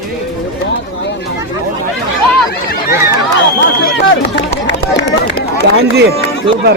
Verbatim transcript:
Super.